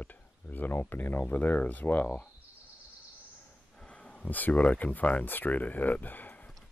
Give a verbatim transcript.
There's an opening over there as well. Let's see what I can find straight ahead.